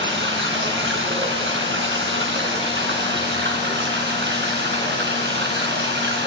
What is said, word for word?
(no speech)